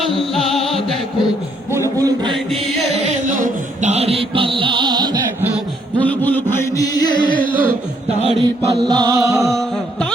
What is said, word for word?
আল্লাহ দেখো বুলবুল ভাই নিয়ে এলো দাড়ি পাল্লা দেখো বুলবুল ভাই নিয়ে এলো দাড়ি পাল্লা।